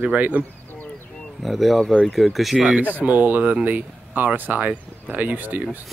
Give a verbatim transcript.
rate them. No, they are very good because you. Slightly smaller than the R S I that I used to use.